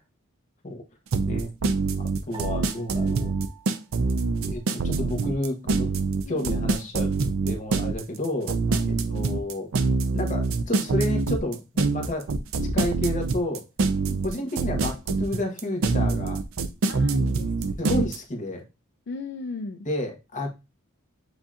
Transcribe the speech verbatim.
そうですね。あとはどうだろう。えっとちょっと僕興味の話しちゃってもあれだけど、えっとなんかちょっとそれにちょっとまた近い系だと、個人的にはバックトゥーザフューチャーがすごい好きで、うん、で、あ